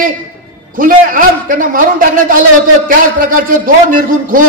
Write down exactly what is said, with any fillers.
खुले आम त्यांना मारून टाकण्यात आलं होतं. त्याच प्रकारचे दोन निर्गुण खून